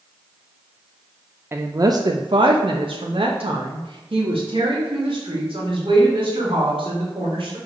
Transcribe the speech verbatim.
And in less than five minutes from that time, he was tearing through the streets on his way to Mister Hobbs in the corner store.